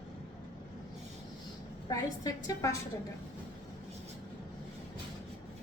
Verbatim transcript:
Price থাকছে পাঁচশো টাকা।